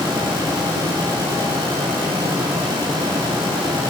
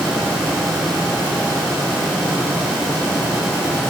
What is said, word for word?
(no speech)